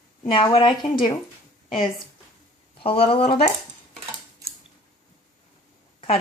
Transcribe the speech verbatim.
Now what I can do is pull it a little bit,